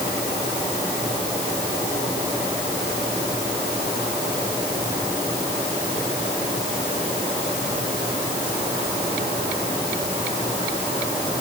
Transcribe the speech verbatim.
(no speech)